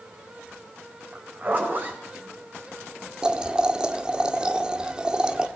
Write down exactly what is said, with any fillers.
(no speech)